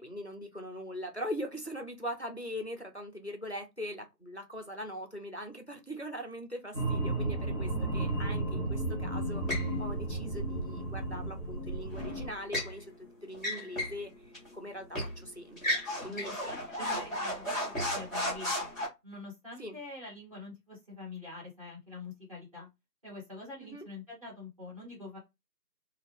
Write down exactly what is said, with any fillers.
quindi non dicono nulla, però io che sono abituata bene, tra tante virgolette, la la cosa la noto e mi dà anche particolarmente fastidio, quindi è per questo che anche in questo caso ho deciso di guardarlo appunto in lingua originale con i sottotitoli in inglese, come in realtà faccio sempre. Quindi Nonostante sì. la lingua non ti fosse familiare, sai, anche la musicalità, cioè questa cosa all'inizio Mh-mh. non ti ha dato un po', non dico fa